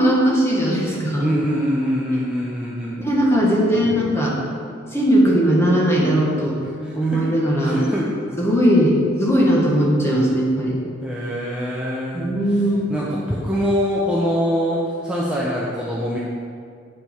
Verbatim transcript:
難しいじゃないですか。うんうんうんうんうんうん。ね、だから全然なんか、戦力にはならないだろうと思いながら、すごいすごいなと思っちゃいますね、やっぱり。うへえ。ーん。なんか僕もこのさんさいになる子供み